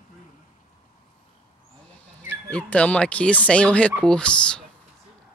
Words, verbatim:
E estamos aqui sem o recurso.